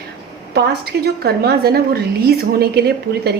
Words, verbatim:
past के जो karmas है ना वो रिलीज होने के लिए पूरी तरीके